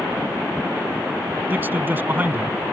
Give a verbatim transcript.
Dick stood just behind him.